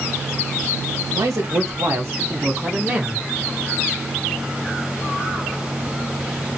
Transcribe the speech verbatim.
Why is it worthwhile speaking to a clever man?